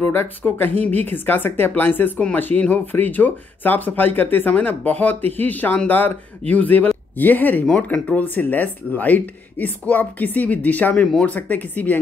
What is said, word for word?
Products को कहीं भी खिसका सकते हैं, अप्लायंसेस को, मशीन हो, फ्रिज हो, साफ सफाई करते समय ना बहुत ही शानदार यूजेबल। यह है रिमोट कंट्रोल से लेस लाइट। इसको आप किसी भी दिशा में मोड़ सकते हैं, किसी भी